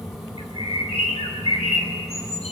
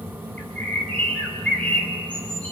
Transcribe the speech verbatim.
(no speech)